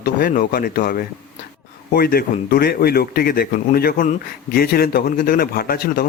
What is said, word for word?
হয়ে নৌকা নিতে হবে। ওই দেখুন দূরে ওই লোকটিকে দেখুন, উনি যখন গিয়েছিলেন তখন কিন্তু এখানে ভাটা ছিল, তখন